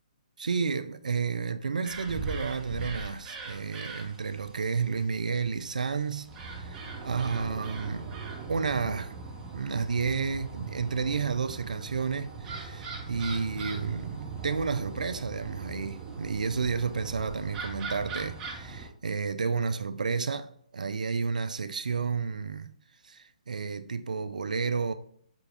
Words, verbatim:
Sí, eh, el primer set yo creo que van a tener unas, eh, entre lo que es Luis Miguel y Sanz, am, unas, unas diez entre diez a doce canciones. Y tengo una sorpresa, digamos, ahí. Y eso, y eso pensaba también comentarte. Eh, tengo una sorpresa. Ahí hay una sección eh, tipo bolero.